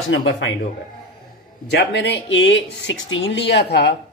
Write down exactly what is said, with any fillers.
Number find होगा। जब मैंने ए सिक्सटीन लिया था